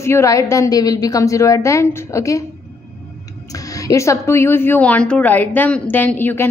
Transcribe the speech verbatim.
if you write, then they will become zero at the end. Okay, it's up to you. If you want to write them, then you can